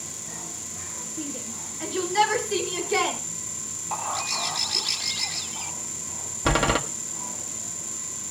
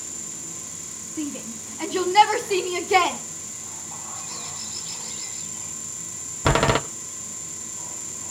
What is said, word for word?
Leaving, and you'll never see me again.